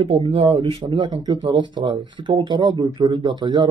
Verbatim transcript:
У меня, лично меня конкретно расстраивает. Если кого-то радует, то, ребята, я